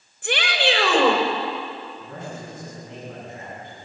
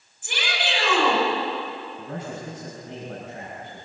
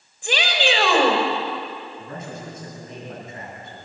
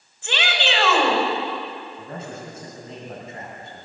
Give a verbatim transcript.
Damn you! Eventually, he was just a game like trap, too.